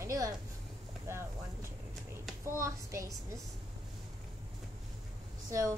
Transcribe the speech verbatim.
I do have about one, two, three, four spaces. So